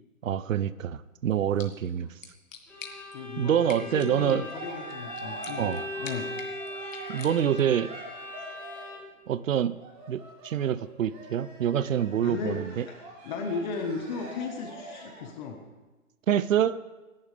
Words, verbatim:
아, 그러니까 너무 어려운 게임이었어. 너는 어때? 너는 어, 너는 요새 어떤 취미를 갖고 있지요? 여가 시간은 뭘로 요새 보는데? 나는 요즘 스노 테니스 시작했어. 테니스?